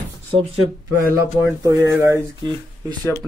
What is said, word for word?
सबसे पहला पॉइंट तो ये है गाइज कि इसे अपने